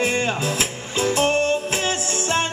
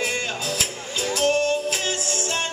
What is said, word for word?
(no speech)